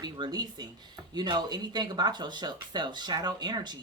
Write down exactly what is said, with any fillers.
be releasing. You know, anything about yourself, shadow energy.